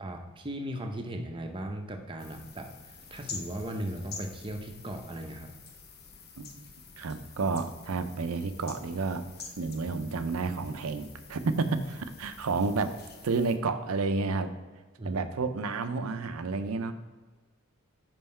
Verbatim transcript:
อ่าพี่มีความคิดเห็นยังไงบ้างกับการอะแบบถ้าสมมติว่าวันหนึ่งเราต้องไปเที่ยวที่เกาะอะไรเงี้ยครับครับก็ถ้าไปเที่ยวที่เกาะนี่ก็หนึ่งเลยผมจำได้ของแพงของแบบซื้อในเกาะอะไรเงี้ยครับแล้วแบบพวกน้ำพวกอาหารอะไรเงี้ยเนาะ